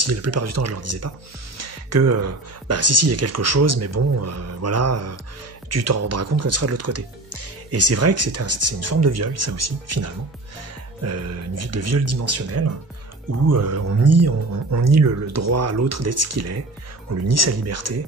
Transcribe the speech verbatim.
si la plupart du temps je leur disais pas, que euh, bah si si il y a quelque chose, mais bon, euh, voilà, euh, tu t'en rendras compte quand tu seras de l'autre côté. Et c'est vrai que c'est un, c'est une forme de viol, ça aussi, finalement, euh, de viol dimensionnel, où euh, on nie, on, on nie le, le droit à l'autre d'être ce qu'il est, on lui nie sa liberté,